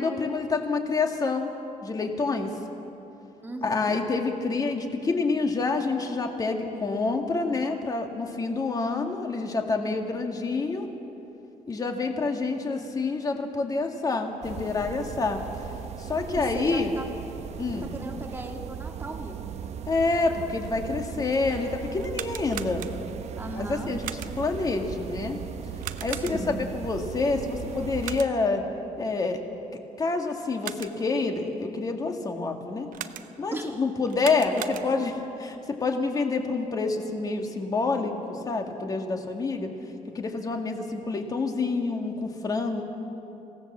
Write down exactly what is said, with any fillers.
Meu primo está com uma criação de leitões. Uhum. Aí teve cria de pequenininho já, a gente já pega e compra, né? Pra, no fim do ano, ele já está meio grandinho e já vem pra gente assim, já para poder assar, temperar e assar. Só que aí... Tá, hum, tá querendo pegar ele pro Natal mesmo. É, porque ele vai crescer, ele tá pequenininho ainda. Uhum. Mas assim, a gente planeja, né? Aí eu queria saber com você se você poderia, é, caso assim você queira, eu queria doação, óbvio, né? Mas se não puder, você pode, você pode me vender por um preço assim meio simbólico, sabe? Para poder ajudar a sua amiga. Eu queria fazer uma mesa assim com leitãozinho, com frango.